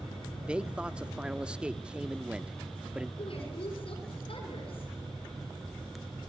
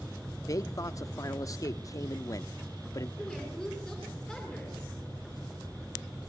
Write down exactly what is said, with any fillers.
Vague thoughts of final escape came and went, but in